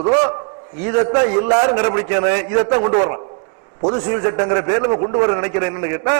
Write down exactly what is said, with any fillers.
இதைத்தான் எல்லாரும் கடைபிடிக்கணும், இதைத்தான் கொண்டு வரலாம். பொது சிவில் சட்டங்கிற பேர்ல நம்ம கொண்டு வர நினைக்கிறேன். என்னன்னு கேட்டா